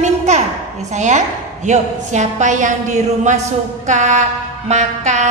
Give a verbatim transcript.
minta ya sayang. Yuk, siapa yang di rumah suka makan